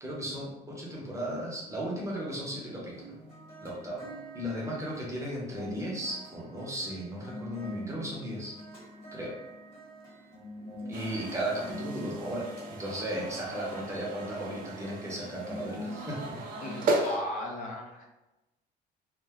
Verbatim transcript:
creo que son ocho temporadas. La última creo que son siete capítulos, la octava. Y las demás creo que tienen entre diez o doce, no recuerdo muy bien, creo que son diez, creo. Y cada capítulo dura dos horas. Entonces saca la cuenta ya cuántas horitas tienes que sacar para verla.